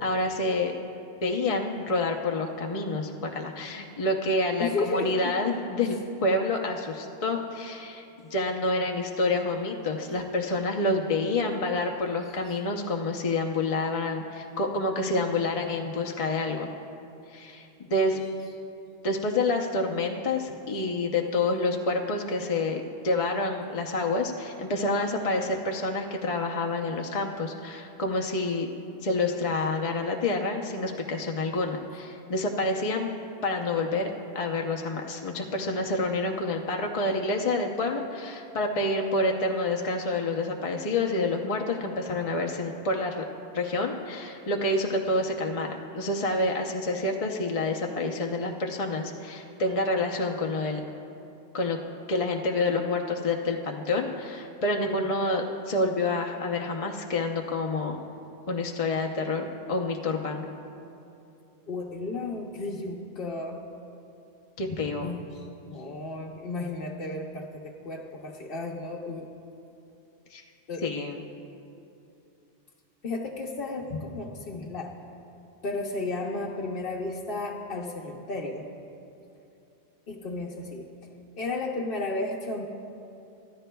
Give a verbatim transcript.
ahora se veían rodar por los caminos, guacala, lo que a la comunidad del pueblo asustó. Ya no eran historias o mitos, las personas los veían vagar por los caminos como si deambularan, co- como que si deambularan en busca de algo. Des- Después de las tormentas y de todos los cuerpos que se llevaron las aguas, empezaron a desaparecer personas que trabajaban en los campos, como si se los tragara la tierra sin explicación alguna. Desaparecían para no volver a verlos jamás. Muchas personas se reunieron con el párroco de la iglesia del pueblo para pedir por eterno descanso de los desaparecidos y de los muertos que empezaron a verse por la re- región, lo que hizo que todo se calmara. No se sabe a ciencia cierta si la desaparición de las personas tenga relación con lo del, con lo que la gente vio de los muertos desde el panteón, pero ninguno se volvió a, a ver jamás, quedando como una historia de terror o un mito urbano. Hola, qué yuca. Qué feo. No, imagínate ver partes de cuerpos así. Ay, no. uy. Eh, Sí. Fíjate que esta es algo como similar, pero se llama Primera Vista al Cementerio. Y comienza así. Era la primera vez que un